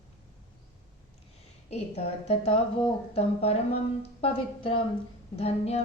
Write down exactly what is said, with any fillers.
एतत् तथा वोक्तं परमं पवित्रं धन्यं